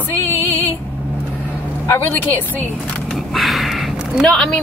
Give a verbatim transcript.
See, I really can't see. No, I mean